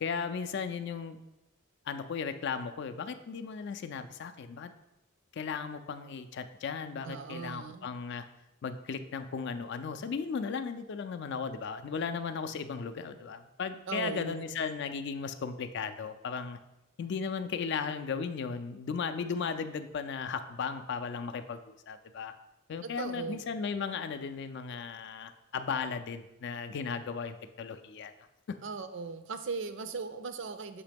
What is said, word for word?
Kaya minsan yun yung ano ko, eh, reklamo ko, eh, "Bakit hindi mo nalang sinabi sa'kin? Bakit kailangan mo pang i-chat diyan? Bakit kailangan mo Oo. pang, ah, mag-click ng kung ano-ano? Sabihin mo nalang nandito lang naman ako, 'di ba? Wala naman ako sa ibang lugar, 'di ba?" 'Pag kaya gano'n Oo. minsan nagiging mas komplikado, parang hindi naman kailangang gawin yun, duma may dumadagdag pa na hakbang para lang makipag-usap, 'di ba? Pero kaya ma Totoo. minsan may mga ano din, may mga abala din na ginagawa yung teknolohiya 'no? Oo, kasi mas o mas okey din